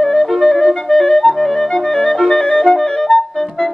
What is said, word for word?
(no speech)